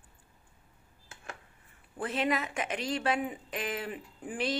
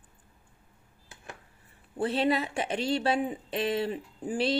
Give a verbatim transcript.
وهنا تقريبا مية